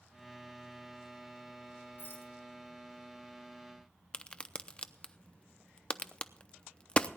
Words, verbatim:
(no speech)